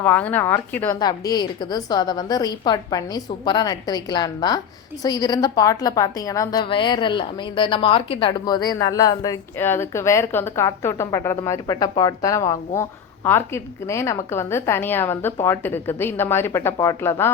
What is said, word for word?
வாங்கின ஆர்க்கிட் வந்து அப்படியே இருக்குது. ஸோ அதை வந்து ரீபாட் பண்ணி சூப்பராக நட்டு வைக்கலான்னு தான். ஸோ இது இருந்த பாட்டில் பார்த்தீங்கன்னா அந்த வேர் எல்லாமே இந்த நம்ம ஆர்க்கிட் நடும்போதே நல்லா அந்த அதுக்கு வேருக்கு வந்து காற்றோட்டம் படுறது மாதிரிப்பட்ட பாட் தானே வாங்குவோம். ஆர்க்கிட்க்குனே நமக்கு வந்து தனியாக வந்து பாட் இருக்குது. இந்த மாதிரிப்பட்ட பாட்டில் தான்